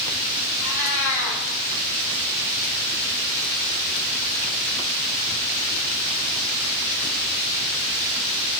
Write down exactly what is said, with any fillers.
(no speech)